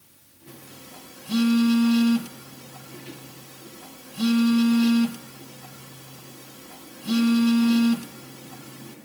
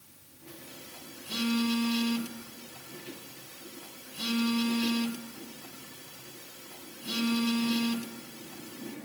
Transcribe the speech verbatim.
(no speech)